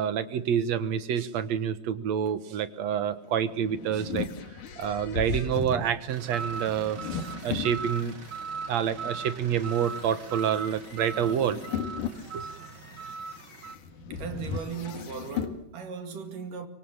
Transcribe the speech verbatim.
uh, like it is a message continues to glow like uh, quietly with us, like uh, guiding our actions and uh, uh, shaping uh, like uh, shaping a more thoughtful or like brighter world. As Diwali move forward, I also think